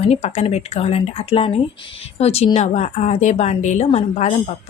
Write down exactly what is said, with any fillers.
అని పక్కన పెట్టుకోవాలండి. అట్లానే చిన్న అదే బాండీలో మనం బాదం పప్పు